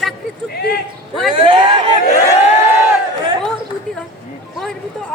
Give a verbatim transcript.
চাকরি চুক্তি বহির্ভূত